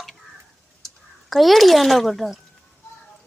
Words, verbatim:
കൈയടിയാണ്ടോ കേട്ടോ.